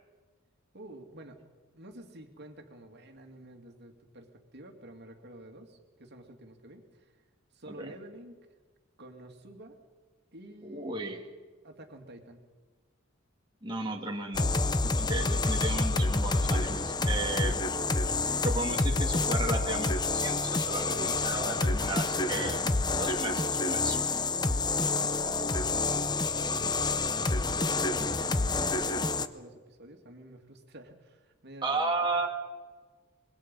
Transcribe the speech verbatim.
Uh, bueno, no sé si cuenta como buen anime desde tu perspectiva, pero me recuerdo de dos, que son los últimos que vi. Solo Ok. Leveling, Konosuba Uy, y Attack on Titan. no, no, tremendo. Ok, definitivamente son buenos animes. Eh, pero podemos decir que eso fue relativamente reciente, la verdad. Hace seis meses, seis meses. Todos los episodios, a mí me frustra medio de la. Ah,